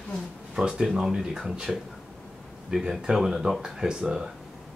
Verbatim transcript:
Mm. Prostate normally they can't check. They can tell when a dog has a